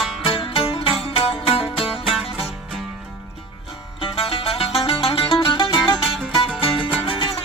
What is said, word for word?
(no speech)